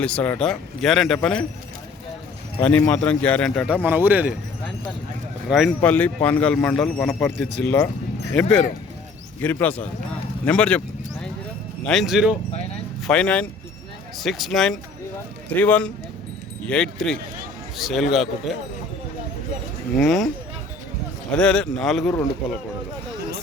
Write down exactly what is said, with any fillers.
ఇస్తాడట. గ్యారెంటీ పని పని మాత్రం గ్యారెంటీ అట. మన ఊరేది? రైన్పల్లి, పాన్గల్ మండల్, వనపర్తి జిల్లా. ఏం పేరు? గిరిప్రసాద్. నెంబర్ చెప్పు. Nine zero five nine six nine three one eight three. Sale కాకుంటే అదే అదే నాలుగు రెండు పళ్ళ కూడా.